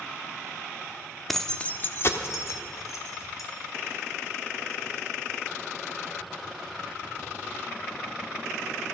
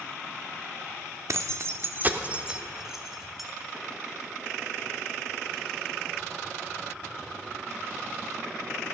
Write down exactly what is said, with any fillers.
(no speech)